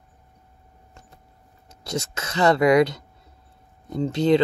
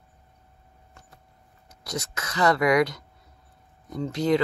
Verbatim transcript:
just covered in beautiful